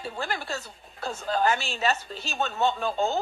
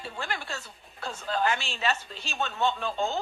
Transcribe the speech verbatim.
women because, because uh, I mean, that's he wouldn't want no old